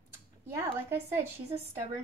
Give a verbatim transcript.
yeah, like I said, she's a stubborn